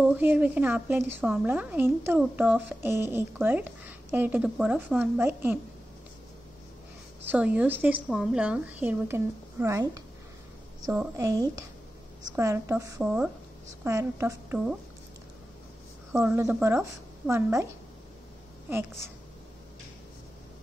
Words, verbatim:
So here we can apply this formula. Nth root of a equaled a to the power of one by n. So use this formula. Here we can write. So eight square root of four square root of two whole to the power of one by x.